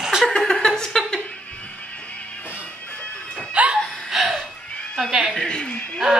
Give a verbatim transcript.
Okay. Uh,